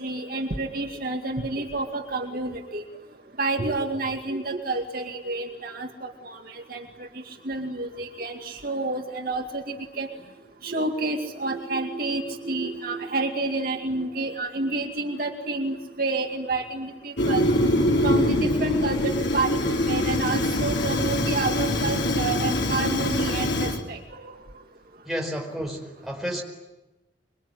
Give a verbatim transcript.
history and traditions and belief of a community. By the organizing the culture event, dance performance and traditional music and shows, and also the we can showcase or heritage the uh, heritage in an enga- uh, engaging the things way, inviting the people from the different culture to participate and also promote the our culture and harmony and respect. Yes, of course. A festival